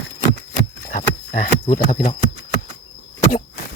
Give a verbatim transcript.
ครับอ่ะสุดแล้วครับพี่น้อง